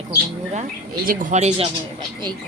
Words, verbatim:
বন্ধুরা এই যে ঘরে যাবো এবার, এই